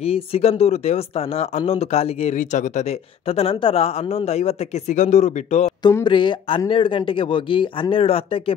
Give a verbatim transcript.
ಈ ಸಿಗಂದೂರು ದೇವಸ್ಥಾನ ಹನ್ನೊಂದು ಕಾಲಿಗೆ ರೀಚ್ ಆಗುತ್ತದೆ. ತದನಂತರ ಹನ್ನೊಂದು ಐವತ್ತಕ್ಕೆ ಸಿಗಂದೂರು ಬಿಟ್ಟು ತುಂಬ್ರಿ ಹನ್ನೆರಡು ಗಂಟೆಗೆ ಹೋಗಿ ಹನ್ನೆರಡು ಹತ್ತಕ್ಕೆ